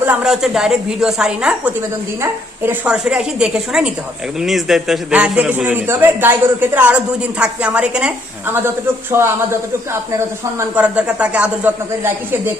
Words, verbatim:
আমরা হচ্ছে direct video সারি না, প্রতিবেদন দিই না, এটা সরাসরি আসি দেখে শুনে নিতে হবে, একদম নিজ দায়িত্বে এসে দেখে শুনে নিতে হবে। গাই গরুর ক্ষেত্রে আরো দুই দিন থাকবে আমার এখানে, আমার যতটুকু আমার যতটুকু আপনার হচ্ছে সম্মান করার দরকার তাকে আদর যত্ন করে রাখি, সে দেখে